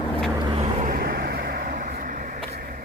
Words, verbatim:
(no speech)